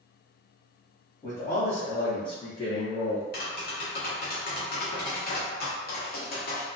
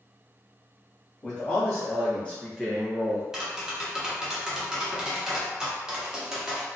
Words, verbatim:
With all this elegance befitting an old